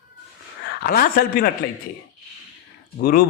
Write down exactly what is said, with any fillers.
అలా సల్పినట్లయితే గురువు